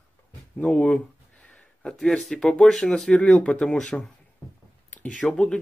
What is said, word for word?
новую отверстие побольше насверлил, потому что еще буду